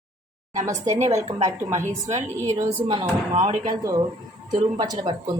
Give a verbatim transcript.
నమస్తే అండి, welcome back to Mahesh world. ఈరోజు మనం మామిడికాయలతో తురుము పచ్చడి పట్టుకుందాం.